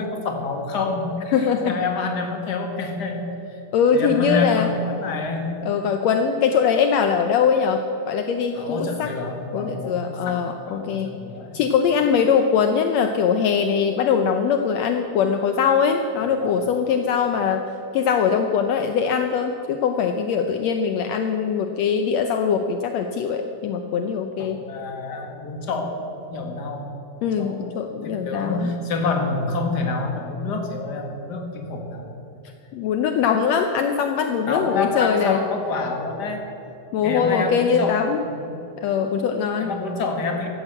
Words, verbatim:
Có phật học không? Theo em ăn em vẫn thấy ô kê. Ừ, Thì thì em vẫn như lên gọi là quấn này. ừ, gỏi cuốn cái chỗ đấy em bảo là ở đâu ấy nhở? Gọi là cái gì? Ở Ngũ Ô Trợ Sắc, Dừa, Ngũ Trợ vâng, Dừa. ngũ sắc, Ờ, ok. vâng. Chị cũng thích ăn mấy đồ cuốn, nhất là kiểu hè này bắt đầu nóng nực rồi ăn cuốn nó có rau ấy, nó được bổ sung thêm rau mà cái rau ở trong cuốn nó lại dễ ăn cơ, chứ không phải cái kiểu tự nhiên mình lại ăn một cái đĩa rau luộc thì chắc là chịu ấy, nhưng mà cuốn thì ok. Hoặc là bún trộn nhiều rau, bún Ừ, trộn. trộn cũng Thì nhiều kiểu rau. chứ còn không thể nào ăn được bún nước chị ơi, ăn bún nước kinh khủng lắm. Bún nước nóng lắm, ăn xong bắt bún nước Nóng ở cái lắm, trời ăn xong này, bốc hỏa luôn đấy. mồ Thì em hôi hay mồ ăn kê bún như trộn. tắm. Ờ, bún trộn ngon. Nhưng mà bún trộn thì em thích